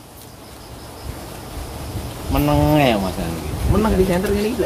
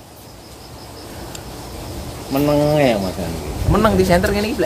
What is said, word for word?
Menang ya Mas. Menang di center ngene iki.